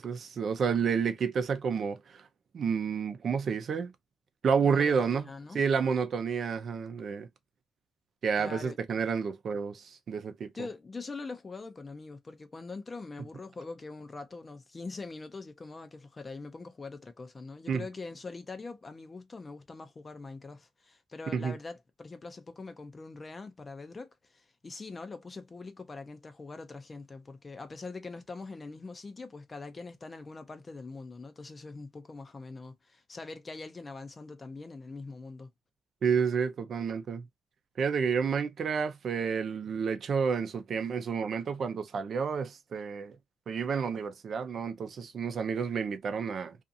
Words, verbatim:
Entonces, o sea, le, le quita esa como, mm, ¿cómo se dice? Lo aburrido, ¿no? Monotonía, ¿no? Sí, la monotonía, ajá, de, que a veces Claro. te generan los juegos de ese Yo, tipo. yo solo lo he jugado con amigos, porque cuando entro me aburro, juego que un rato, unos quince minutos, y es como, ah, qué flojera, y me pongo a jugar otra cosa, ¿no? Yo creo Mm, que en solitario, a mi gusto, me gusta más jugar Minecraft. Pero la ujú, verdad, por ejemplo, hace poco me compré un Real para Bedrock, y sí, ¿no? Lo puse público para que entre a jugar otra gente, porque a pesar de que no estamos en el mismo sitio, pues cada quien está en alguna parte del mundo, ¿no? Entonces eso es un poco más ameno saber que hay alguien avanzando también en el mismo mundo. sí, sí, sí, totalmente. Fíjate que yo Minecraft, eh, le hecho en su tiempo, en su momento cuando salió, este, pues yo iba en la universidad, ¿no? Entonces unos amigos me invitaron a